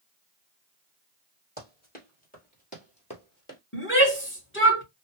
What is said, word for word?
Mister